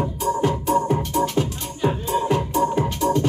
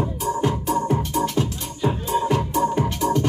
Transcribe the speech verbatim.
(no speech)